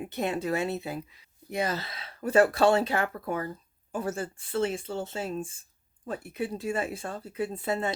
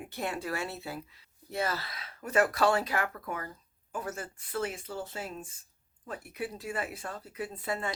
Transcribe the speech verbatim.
can't do anything. Yeah, without calling Capricorn over the silliest little things. What, you couldn't do that yourself? You couldn't send that